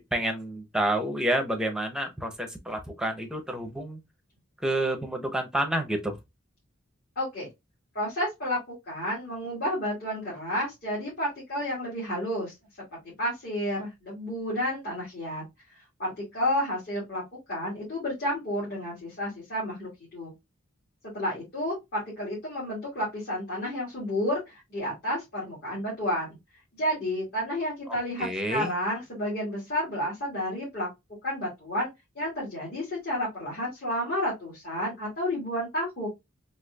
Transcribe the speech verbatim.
Pengen tahu ya bagaimana proses pelapukan itu terhubung ke pembentukan tanah gitu. Oke, proses pelapukan mengubah batuan keras jadi partikel yang lebih halus, seperti pasir, debu, dan tanah liat. Partikel hasil pelapukan itu bercampur dengan sisa-sisa makhluk hidup. Setelah itu, partikel itu membentuk lapisan tanah yang subur di atas permukaan batuan. Jadi, tanah yang kita lihat Oke, sekarang sebagian besar berasal dari pelapukan batuan yang terjadi secara perlahan selama ratusan atau ribuan tahun.